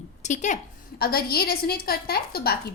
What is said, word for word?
ठीक है, अगर ये रेजोनेट करता है तो बाकी